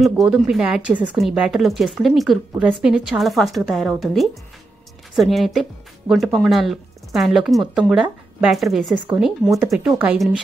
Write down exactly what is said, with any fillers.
గోధుమ పిండి యాడ్ చేసేసుకుని ఈ బ్యాటర్లోకి చేసుకుంటే మీకు రెసిపీ అనేది చాలా ఫాస్ట్గా తయారవుతుంది. సో నేనైతే గుంట పొంగనాలు ప్యాన్లోకి మొత్తం కూడా బ్యాటర్ వేసేసుకొని మూత పెట్టి ఒక ఐదు నిమిషాలు